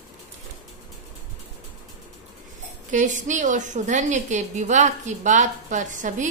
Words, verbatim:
केशनी और सुधन्य के विवाह की बात पर सभी